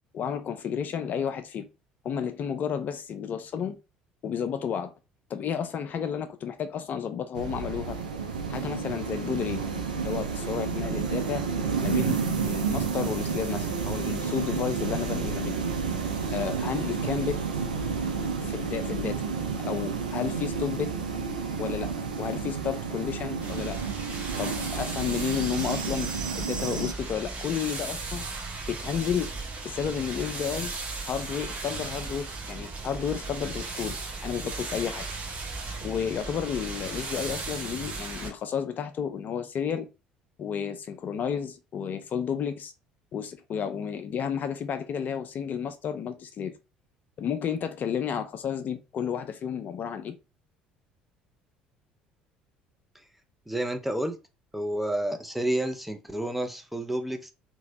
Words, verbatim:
واعمل كونفيجريشن لاي واحد فيهم. هما الاتنين مجرد بس بيتوصلوا وبيظبطوا بعض. طب ايه اصلا الحاجه اللي انا كنت محتاج اصلا اظبطها وهم عملوها؟ حاجه مثلا زي البود ريت اللي هو سرعه نقل الداتا ما بين الماستر والسليف مثلا، او التو ديفايس اللي انا بنقل ما بينهم. آه عندي كام بت في الداتا, في الداتا او هل في ستوب بت ولا لا، وهل في ستارت كونديشن ولا لا. طب افهم منين ان هم اصلا الداتا وصلت ولا لا؟ كل ده اصلا بيتهندل بسبب ان الاس بي اي هاردوير ستاندرد هاردوير يعني هاردوير ستاندرد كود، انا مش بطلب اي حاجه. ويعتبر الاس بي اي اصلا يعني من الخصائص بتاعته ان هو سيريال وسينكرونايز وفول دوبلكس، ودي اهم حاجه فيه بعد كده اللي هو سنجل ماستر مالتي سليف. ممكن انت تكلمني عن الخصائص دي كل واحده فيهم عباره عن ايه؟ زي ما انت قلت هو سيريال سينكروناس فول دوبلكس